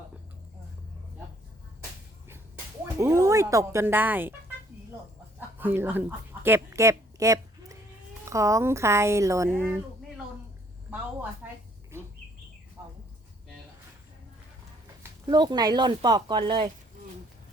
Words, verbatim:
อุ้ยตกจนได้มีหล่นเก็บเก็บเก็บของใครหล่นลูกนี่หล่นเบาอ่ะใช่เบาลูกไหนหล่นปอกก่อนเลย